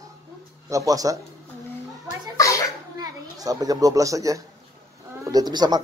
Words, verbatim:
Nggak puasa? Puasa sih hari. Sampai jam dua belas saja. Udah itu bisa makan.